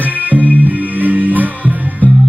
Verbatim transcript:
(no speech)